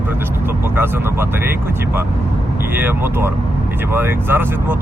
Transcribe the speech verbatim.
Видиш, тут показано батарейку, типа, і мотор. І типа, як зараз від мотора